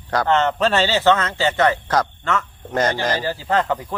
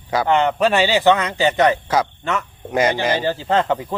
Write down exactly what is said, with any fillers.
ครับอ่าเพิ่นให้เลขสองหางแตกจ้อยครับเนาะแม่นๆเดี๋ยวสิพาเข้าไปคุย